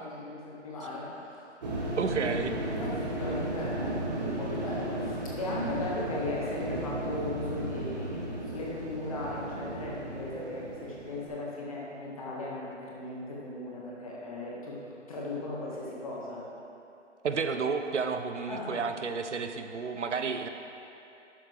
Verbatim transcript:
Ok. E anche bello che hai sempre fatto uso di lettura, cioè se ci pensi alla fine in Italia non è per niente comune perché eh, tu- traducono qualsiasi cosa. È vero, doppiano comunque anche le serie T V, magari